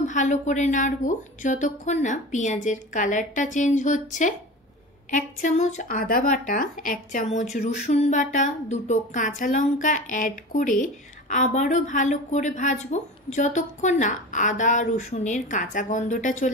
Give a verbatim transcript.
ভালো করে নাড়ব যতক্ষণ না পেঁয়াজের কালারটা চেঞ্জ হচ্ছে। এক চামচ আদা বাটা, এক চামচ রসুন বাটা, দুটো কাঁচা লঙ্কা অ্যাড করে আবারও ভালো করে ভাজবো যতক্ষণ না আদা রসুনের কাঁচা গন্ধটা চলে